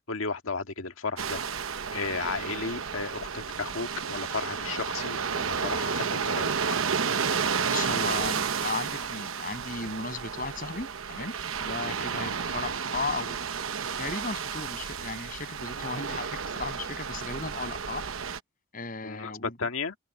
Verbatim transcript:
قُل لي واحدة، واحدة كده الفرح ده آآ عائلي، آآ أختك، أخوك والّا فرحك الشخصي والّا فرح بُص، هو هو عندي اتنين، عندي مناسبة واحد صاحبي تمام، ده كده هيبقى فرح قاعة أو تقريبًا خطوبة مش فاكر يعني مش فاكر بالضبط هو هل الصراحة مش فاكر بس غالبًا آه لأ فرح آآ والمناسبة والد التانية؟